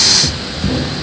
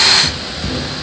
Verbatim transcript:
(no speech)